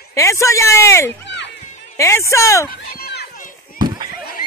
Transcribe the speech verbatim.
Eso, Yael. Eso.